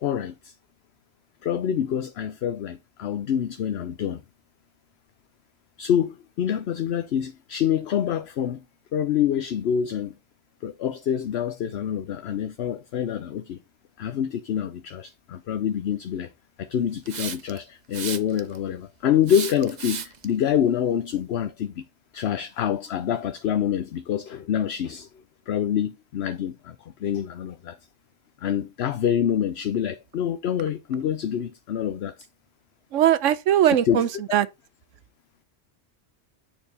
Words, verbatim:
All right. Probably because I felt like I'll do it when I'm done. So in that particular case, she may come back from probably where she goes and pro- upstairs, downstairs, and all of that, and then find, find out that okay, I haven't taken out the trash, and probably begin to be like, I told you to take out the trash, and whatever, whatever. And in those kind of cases, the guy will now want to go and take the trash out at that particular moment because now she's probably nagging and complaining and all of that. And that very moment, she'll be like, no, don't worry, I'm going to do it, and all of that. Well, I feel when It it comes takes to that,